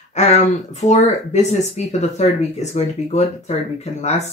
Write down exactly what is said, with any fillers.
Um, for business people, the third week is going to be good. The third week can last